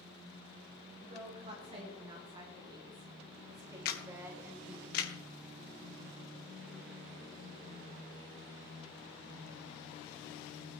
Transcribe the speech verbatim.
Road outside and outside the gates. Space red and blue.